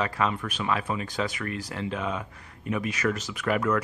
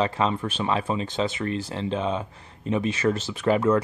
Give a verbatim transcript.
dot com for some iPhone accessories, and uh, you know, be sure to subscribe to our